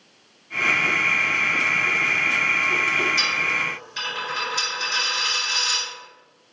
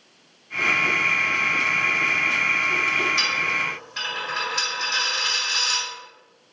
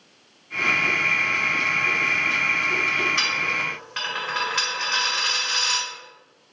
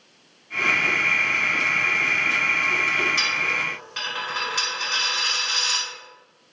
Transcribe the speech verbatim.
(no speech)